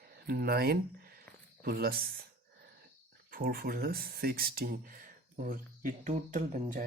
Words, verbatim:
nine plus four four sixteen और ये total बन जाए